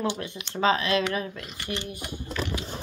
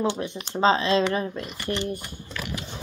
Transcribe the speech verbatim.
Move it to my area, please.